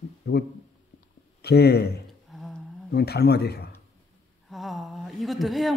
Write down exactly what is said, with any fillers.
이거 게, 아. 이건 달마대사. 아, 이것도 회양